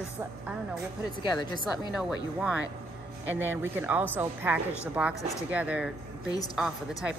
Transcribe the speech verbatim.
Just let, I don't know, we'll put it together. Just let me know what you want. And then we can also package the boxes together based off of the type